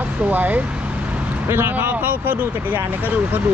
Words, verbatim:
สวยเวลาเขาเขาเขาดูจักรยานเนี่ยเขาดูเขาดู